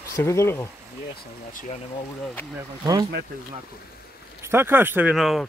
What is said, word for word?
Ste vidjeli ovo? Jesam, znači ja ne mogu da, ne znam što smete u znakovi. Šta kažete vi na ovo?